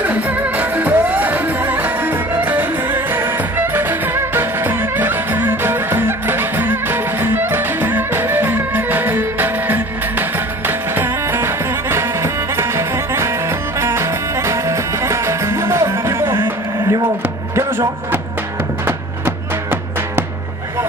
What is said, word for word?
Limon, gel hocam.